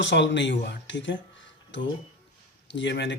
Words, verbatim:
Solve नहीं हुआ, ठीक है। तो ये मैंने